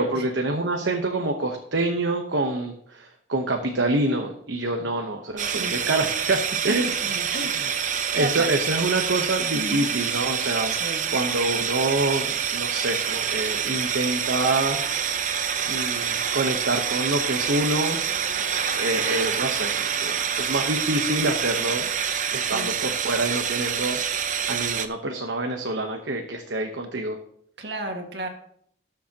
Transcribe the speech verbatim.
porque tenés un acento como costeño con, con capitalino. Y yo, no, no, o sea, soy de Caracas. Eso, eso es una cosa difícil, ¿no? O sea, Sí. cuando uno, no sé, como que intenta mm, conectar con lo que es uno, eh, eh, no sé, es más difícil hacerlo estando por fuera y no teniendo a ninguna persona venezolana que, que esté ahí contigo. Claro, claro.